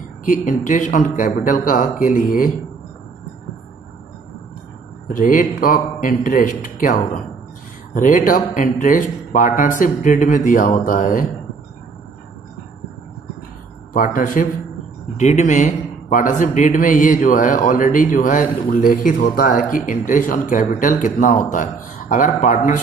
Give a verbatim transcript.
कि interest on capital का के लिए रेट ऑफ इंटरेस्ट क्या होगा। Rate of interest partnership deed में दिया होता है। पार्टनरशिप डीड में पार्टनरशिप डीड में ये जो है ऑलरेडी जो है उल्लेखित होता है कि इंटरेस्ट ऑन कैपिटल कितना होता है। अगर पार्टनरशिप